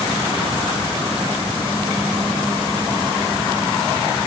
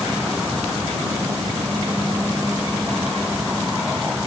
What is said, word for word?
(no speech)